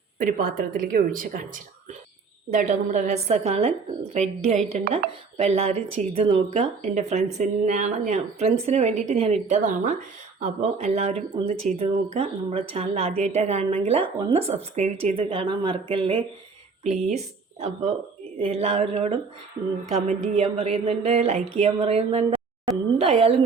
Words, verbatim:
ഒരു പാത്രത്തിലേക്ക് ഒഴിച്ച് കാണിച്ചിടാം. ഇതാട്ടോ നമ്മുടെ രസക്കാളൻ റെഡി ആയിട്ടുണ്ട്. അപ്പോൾ എല്ലാവരും ചെയ്ത് നോക്കുക. എൻ്റെ ഫ്രണ്ട്സിനാണ് ഞാൻ ഫ്രണ്ട്സിന് വേണ്ടിയിട്ട് ഞാൻ ഇട്ടതാണ്. അപ്പോൾ എല്ലാവരും ഒന്ന് ചെയ്ത് നോക്കുക. നമ്മുടെ ചാനൽ ആദ്യമായിട്ടാണ് കാണണമെങ്കിൽ ഒന്ന് സബ്സ്ക്രൈബ് ചെയ്ത് കാണാൻ മറക്കല്ലേ പ്ലീസ്. അപ്പോൾ എല്ലാവരോടും കമൻറ്റ് ചെയ്യാൻ പറയുന്നുണ്ട്, ലൈക്ക് ചെയ്യാൻ പറയുന്നുണ്ട്. എന്തായാലും